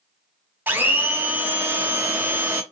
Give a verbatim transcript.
(no speech)